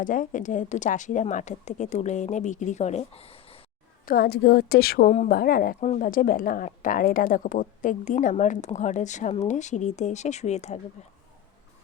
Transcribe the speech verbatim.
যায়, যেহেতু চাষিরা মাঠের থেকে তুলে এনে বিক্রি করে। তো আজকে হচ্ছে সোমবার আর এখন বাজে বেলা আটটা। আর এরা দেখো প্রত্যেক দিন আমার ঘরের সামনে সিঁড়িতে এসে শুয়ে থাকবে।